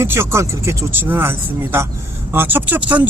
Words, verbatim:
여건 그렇게 좋지는 않습니다. 어, 첩첩산